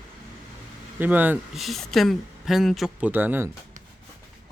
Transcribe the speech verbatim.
일반 시스템 펜 쪽보다는